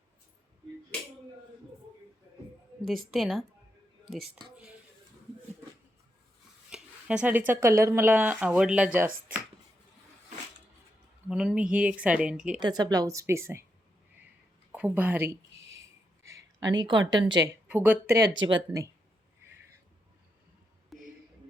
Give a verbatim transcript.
दिसते ना, दिसते. ह्या साडीचा कलर मला आवडला जास्त, म्हणून मी ही एक साडी आणली. त्याचा ब्लाऊज पीस आहे खूप भारी आणि कॉटनचे आहे, फुगत तरी अजिबात नाही.